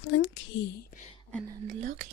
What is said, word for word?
Blinky and unlocking.